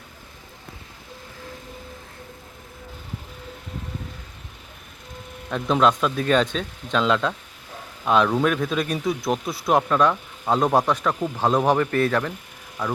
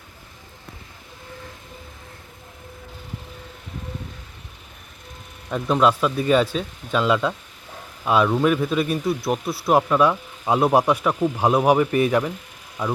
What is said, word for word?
একদম রাস্তার দিকে আছে জানলাটা। আর রুমের ভেতরে কিন্তু যথেষ্ট আপনারা আলো বাতাসটা খুব ভালোভাবে পেয়ে যাবেন।